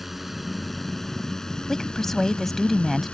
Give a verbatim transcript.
We could persuade this duty man to